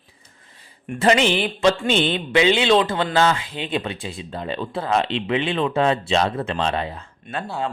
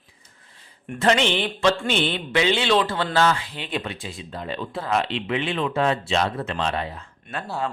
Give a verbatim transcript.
ಧಣಿ ಪತ್ನಿ ಬೆಳ್ಳಿ ಲೋಟವನ್ನು ಹೇಗೆ ಪರಿಚಯಿಸಿದ್ದಾಳೆ? ಉತ್ತರ: ಈ ಬೆಳ್ಳಿ ಲೋಟ ಜಾಗ್ರತೆ ಮಾರಾಯ, ನನ್ನ